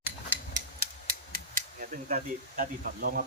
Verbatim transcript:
Ito yung kati, kati tatlong